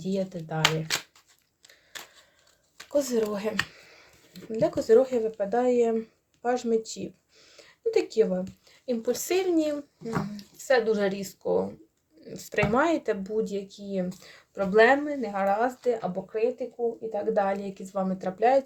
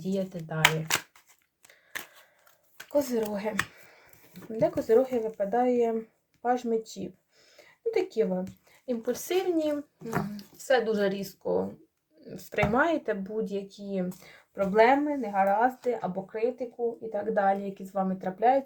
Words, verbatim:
діяти далі. Козироги. Для козироги випадає паж мечів. Ну, такі ви імпульсивні, все дуже різко сприймаєте, будь-які проблеми, негаразди або критику і так далі, які з вами трапляються.